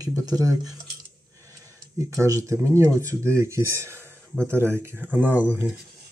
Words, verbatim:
Батарейок і кажете, мені от сюди якісь батарейки, аналоги.